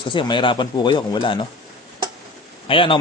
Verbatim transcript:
Kasi mahirapan po kayo kung wala, no? Ayan, no?